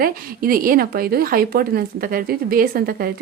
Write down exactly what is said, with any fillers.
ಇದು ಏನಪ್ಪ, ಇದು ಹೈಪೋಟೆನಸ್ ಅಂತ ಕರಿತೀವಿ, ಇದು ಬೇಸ್ ಅಂತ ಕರಿತೀವಿ.